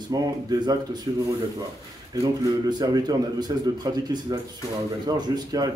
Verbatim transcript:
des actes surérogatoires. Et donc le, le serviteur n'a de cesse de pratiquer ces actes surérogatoires jusqu'à